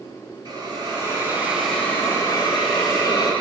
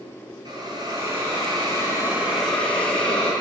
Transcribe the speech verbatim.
(no speech)